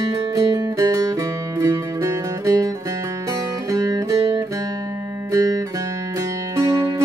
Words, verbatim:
(no speech)